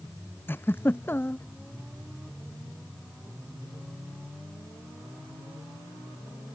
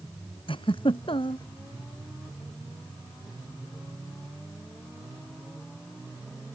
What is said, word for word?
(no speech)